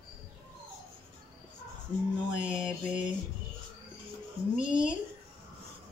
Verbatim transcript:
nueve mil